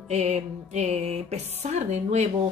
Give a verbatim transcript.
eh, eh, empezar de nuevo